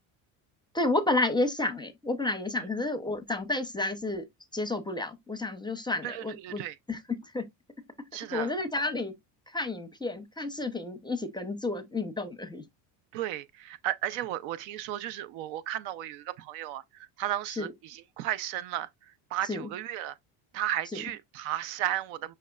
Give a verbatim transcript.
对，我本来也想哎、欸，我本来也想，可是我长辈实在是接受不了，我想就算了，对对我我对对对，对，是的。我是在家里看影片、看视频，一起跟做运动而已。对，而而且我我听说，就是我我看到我有一个朋友啊，他当时是已经快生了八九是个月了，他还是去爬山，我的